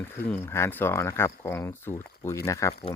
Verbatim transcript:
พึ่งหารสอนะครับของสูตรปุ๋ยนะครับผม